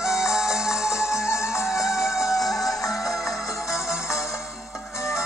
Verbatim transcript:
(no speech)